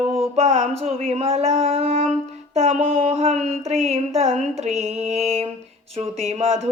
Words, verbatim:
रूपां सुविमलां तमोहं त्रीं तन्त्रीं श्रुतिमधु